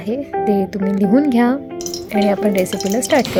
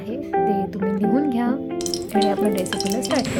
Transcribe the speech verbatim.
आहे ते तुम्ही लिहून घ्या आणि आपण रेसिपीला स्टार्ट करू.